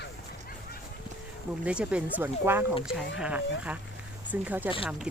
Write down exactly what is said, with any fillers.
มุมนี้จะเป็นส่วนกว้างของชายหาดนะคะซึ่งเขาจะทำ